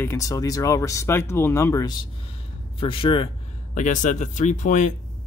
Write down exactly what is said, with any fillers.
And so these are all respectable numbers for sure. Like I said, the three point